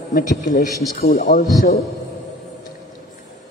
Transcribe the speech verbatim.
matriculation school also.